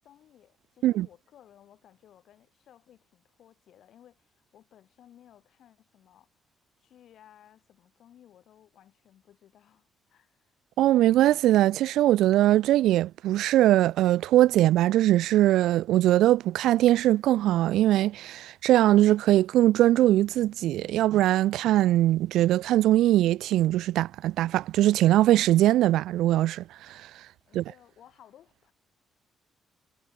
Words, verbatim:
综艺，其实我个人我感觉我跟社会挺脱节的，因为我本身没有看什么剧啊，什么综艺我都完全不知道。哦，没关系的。其实我觉得这也不是呃脱节吧，这只是我觉得不看电视更好，因为这样就是可以更专注于自己，要不然看觉得看综艺也挺就是打打发，就是挺浪费时间的吧。如果要是对。是我好多